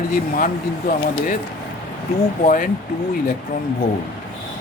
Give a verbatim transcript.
এনার্জির মান কিন্তু আমাদের two point two electron volt.